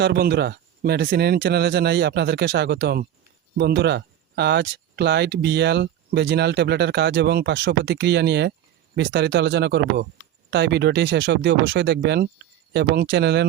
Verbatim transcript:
নমস্কার বন্ধুরা, medicine in চ্যানেলে জানাই আপনাদেরকে স্বাগতম। বন্ধুরা, আজ ক্লাইড বিএল ভেজিনাল ট্যাবলেটের কাজ এবং পার্শ্ব প্রতিক্রিয়া নিয়ে বিস্তারিত আলোচনা করব, তাই ভিডিওটি শেষ অবধি অবশ্যই দেখবেন এবং চ্যানেলে